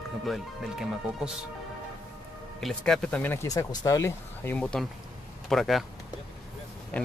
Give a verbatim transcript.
por ejemplo del, del quemacocos. El escape también aquí es ajustable, hay un botón por acá